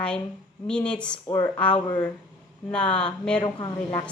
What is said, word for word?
time, minutes or hour na meron kang relax